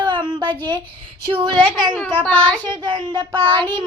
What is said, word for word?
अंबजे शूलटंक पाशगंध पाणी